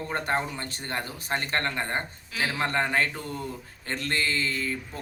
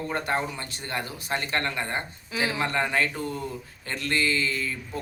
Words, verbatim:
కూడా తాగుడు మంచిది కాదు, చలికాలం కదా. మళ్ళీ నైట్ ఎర్లీ